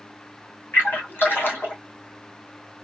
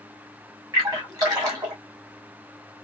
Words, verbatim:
(no speech)